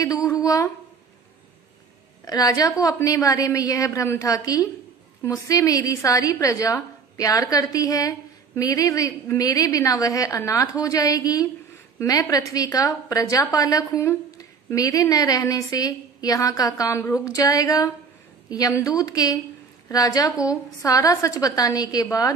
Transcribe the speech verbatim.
दूर हुआ। राजा को अपने बारे में यह भ्रम था कि मुझसे मेरी सारी प्रजा प्यार करती है, मेरे मेरे बिना वह अनाथ हो जाएगी। मैं पृथ्वी का प्रजापालक हूँ, मेरे न रहने से यहाँ का काम रुक जाएगा। यमदूत के राजा को सारा सच बताने के बाद